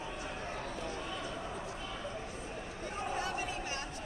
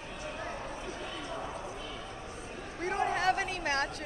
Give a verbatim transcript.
We don't have any matches.